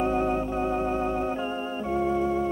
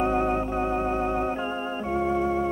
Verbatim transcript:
(no speech)